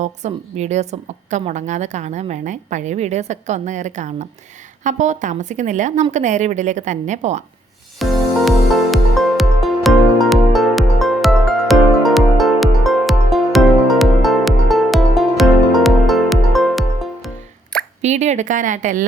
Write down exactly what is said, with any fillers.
വ്ളോഗ്സും വീഡിയോസും ഒക്കെ മുടങ്ങാതെ കാണുകയും വേണേ. പഴയ വീഡിയോസൊക്കെ ഒന്ന് കയറി കാണണം. അപ്പോൾ താമസിക്കുന്നില്ല, നമുക്ക് നേരെ വീഡിയോയിലേക്ക് തന്നെ പോവാം. വീഡിയോ എടുക്കാനായിട്ട് എല്ലാ